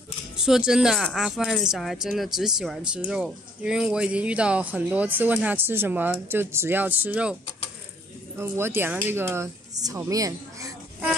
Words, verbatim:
说真的，阿富汗的小孩真的只喜欢吃肉，因为我已经遇到很多次问他吃什么，就只要吃肉。呃，我点了这个炒面。